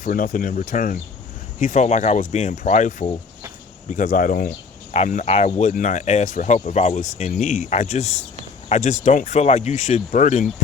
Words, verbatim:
for nothing in return. He felt like I was being prideful because I don't, I'm, I would not ask for help if I was in need. I just, I just don't feel like you should burden